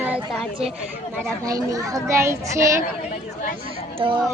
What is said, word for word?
તો આજે મારા ભાઈની હગાઈ છે તો